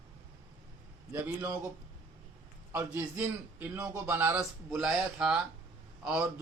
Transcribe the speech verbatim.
जब इन लोगों को और जिस दिन इन लोगों को बनारस बुलाया था और